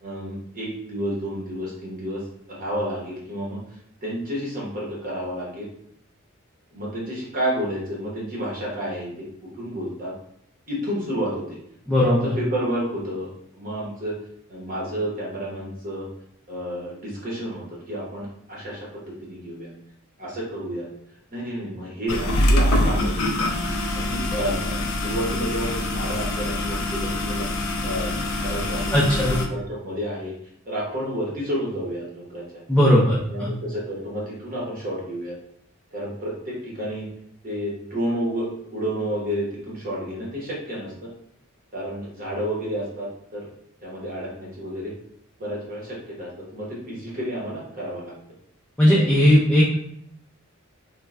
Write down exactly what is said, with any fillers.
एक दिवस, दोन दिवस, तीन दिवस राहावं लागेल किंवा मग त्यांच्याशी संपर्क करावा लागेल. मग त्यांच्याशी काय बोलायचं? मग त्यांची भाषा काय आहे? ते कुठून बोलतात? इथून सुरुवात होते. मग आमचं बरोबर. पेपर वर्क होतं. मग आमचं माझं कॅमेरामॅनचं डिस्कशन होतं, की आपण अशा-अशा पद्धतीने घेऊयात, असं करूयात. नाही, नाही, नाही. मग हे हे आपण असं करू का? अ, सुरुवातीला जेव्हा मला आपल्याला फोन केलं, की चला अ, करायचं आहे, अच्छा. डोंगराच्या मध्ये आहे, तर आपण वरती चढून जाऊयात डोंगराच्या. बरोबर. आणि हां. आम्ही तसं करतो. मग तिथून आपण शॉट घेऊयात. कारण प्रत्येक ठिकाणी ते ड्रोन उग उडवणं वगैरे तिथून शॉट घेणं ते शक्य नसतं. कारण झाडं वगैरे असतात, तर त्यामध्ये अडकण्याची वगैरे बऱ्याच वेळा शक्यता असतात. मग ते फिजिकली आम्हाला करावं लागतं. म्हणजे हे एक